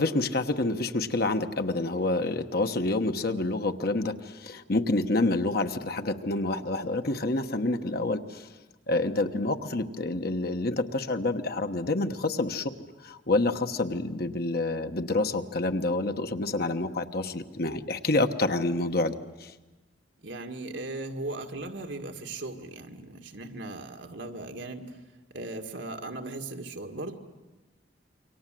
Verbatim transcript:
ما فيش مشكلة على فكرة، ما فيش مشكلة عندك أبدًا، هو التواصل اليومي بسبب اللغة والكلام ده ممكن يتنمّى، اللغة على فكرة حاجة تتنمّى واحدة، واحدة، ولكن خلّيني أفهم منّك الأول. آآ أنت المواقف اللي بت ال ال اللي أنت بتشعر بيها بالإحراج ده دايمًا خاصة بالشغل والّا خاصة بال ب بال بالدراسة والكلام ده، والّا تقصد مثلًا على مواقع التواصل الاجتماعي؟ احكِ لي أكتر عن الموضوع ده. يعني آآ هو أغلبها بيبقى في الشغل يعني عشان إحنا أغلبها أجانب، آآ فأنا باحس في الشغل برضه.